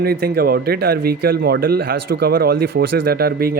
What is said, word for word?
When we think about it, our vehicle model has to cover all the forces that are being